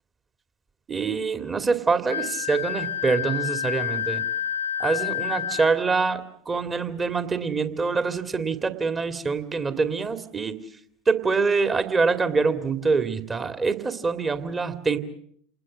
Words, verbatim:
Y no hace falta que sea con expertos necesariamente. A veces una charla con el del mantenimiento, la recepcionista te da una visión que no tenías y te puede ayudar a cambiar un punto de vista. Estas son, digamos, las técnicas